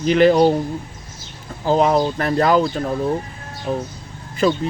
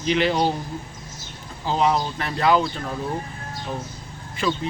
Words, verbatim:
ရေလေအောင်ဟိုဟာကိုတန်ပြားကိုကျွန်တော်တို့ဟိုဖြုတ်ပြီး